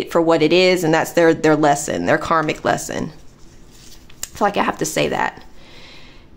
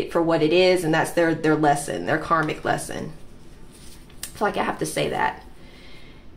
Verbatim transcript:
for what it is, and that's their their lesson, their karmic lesson. I feel like I have to say that.